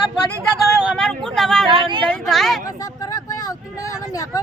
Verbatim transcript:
પડી જતો અમારું કુંડ થાય